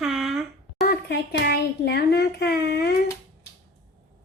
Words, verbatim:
ค่ะทอดไข่ไก่อีกแล้วนะคะ